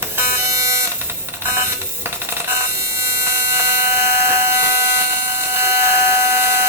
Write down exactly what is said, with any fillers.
(no speech)